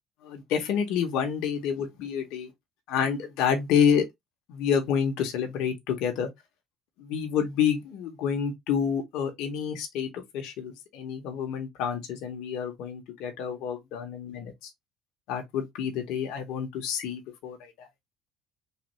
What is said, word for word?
Uh, definitely one day there would be a day, and that day we are going to celebrate together. We would be going to uh, any state officials, any government branches, and we are going to get our work done in minutes. That would be the day I want to see before I die.